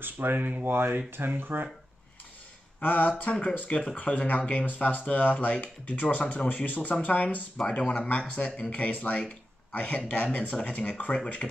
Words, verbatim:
explaining why ten crit? Uh, ten crit's good for closing out games faster. Like, the Draw Sentinel is useful sometimes, but I don't want to max it in case, like, I hit them instead of hitting a crit, which could